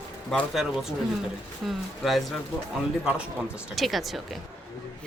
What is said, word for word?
বারো তেরো বছরের ভিতরে। প্রাইস রাখবো অনলি বারোশো পঞ্চাশ টাকা। ঠিক আছে, ওকে।